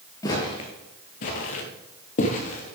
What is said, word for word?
(no speech)